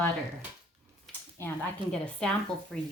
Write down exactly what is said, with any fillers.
butter. And I can get a sample for you.